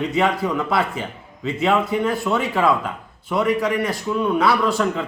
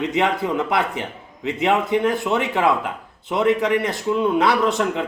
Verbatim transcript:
વિદ્યાર્થીઓ નપાસ થયા. વિદ્યાર્થીને ચોરી કરાવતા, ચોરી કરીને સ્કૂલનું નામ રોશન કરતા.